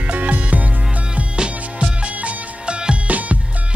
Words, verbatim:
(no speech)